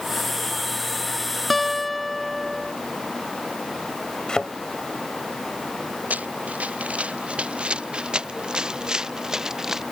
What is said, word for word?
(no speech)